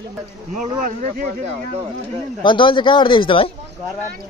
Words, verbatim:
अनि तैँले चाहिँ कहाँ गर्दैछस् त भाइ?